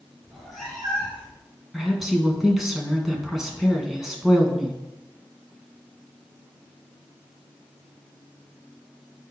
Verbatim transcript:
Perhaps you will think, sir, that prosperity has spoiled me.